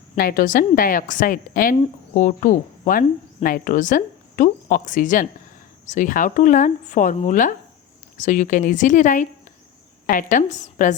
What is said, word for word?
Nitrogen dioxide, N O two, one nitrogen, two oxygen. So you have to learn formula. So you can easily write atoms present